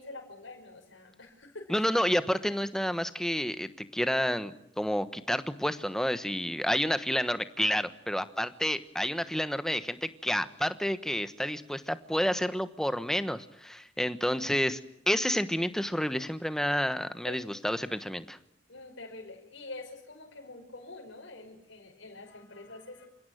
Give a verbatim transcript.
se la ponga de nuevo, o sea, No, no, no, y aparte no es nada más que eh, te quieran como quitar tu puesto, ¿no? Es decir, hay una fila enorme, claro, pero aparte hay una fila enorme de gente que aparte de que está dispuesta, puede hacerlo por menos. Entonces, ese sentimiento es horrible, siempre me ha, me ha disgustado ese pensamiento. mm, terrible. Y eso es como que muy común, ¿no? En, en, en las empresas es